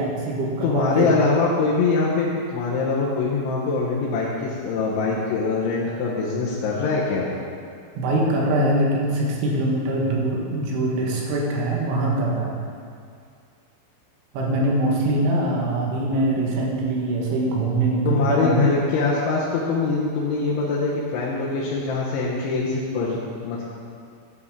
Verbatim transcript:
Taxi book करवा तुम्हारे के अलावा कोई भी यहाँ पे तुम्हारे अलावा कोई भी वहाँ पे ऑलरेडी बाइक की बाइक रेंट का बिजनेस कर रहा है क्या? बाइक कर रहा है, लेकिन सिक्सटी किलोमीटर दूर जो डिस्ट्रिक्ट है वहाँ कर रहा है। पर मैंने मोस्टली ना, अभी मैं रिसेंटली ऐसे ही घूमने निकला तुम्हारे था। घर के आसपास तो तुम ये तुमने ये बता दिया कि प्राइम लोकेशन जहाँ से एंट्री एग्जिट पर मतलब